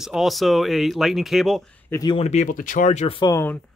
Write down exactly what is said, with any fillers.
It's also a lightning cable if you want to be able to charge your phone